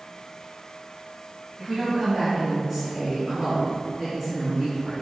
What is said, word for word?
If we don't come back into this cave, I'm all taking some relief right